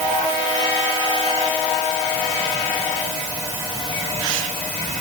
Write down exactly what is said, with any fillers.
(no speech)